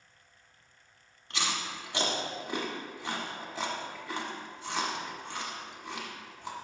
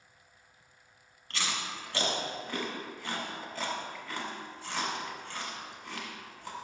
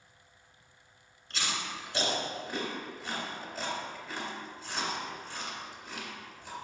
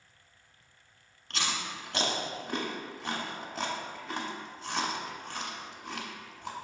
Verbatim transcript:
(no speech)